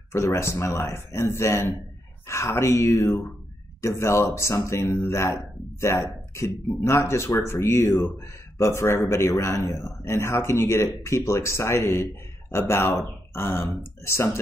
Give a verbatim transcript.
for the rest of my life? And then how do you develop something that that could not just work for you, but for everybody around you? And how can you get people excited about um, something